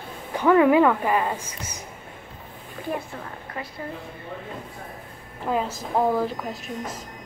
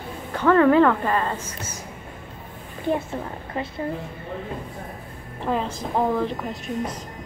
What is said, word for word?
Connor Minnock asks. He asked a lot of questions. I asked all those questions.